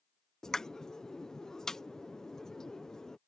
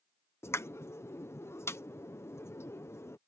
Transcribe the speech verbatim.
(no speech)